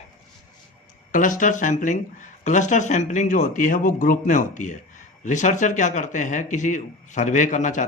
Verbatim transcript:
Cluster sampling, cluster sampling जो होती है वो ग्रुप में होती है। रिसर्चर क्या करते हैं, किसी सर्वे करना चाहते